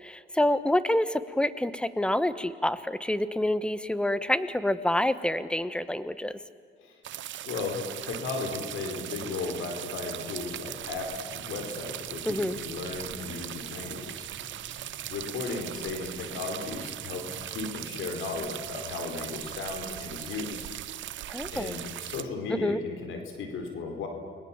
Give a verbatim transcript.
So, what kind of support can technology offer to the communities who are trying to revive their endangered languages? Well, technology plays a big role by providing tools like apps and websites where people Hmm. can learn and use these languages. Reporting and saving technology helps keep and share knowledge about how a language sounds and is used. Oh. And social media Hmm. can connect speakers worldwide.